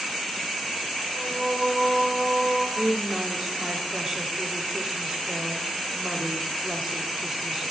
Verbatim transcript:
Good night, my precious little Christmas bell. Mother's blessed Christmas.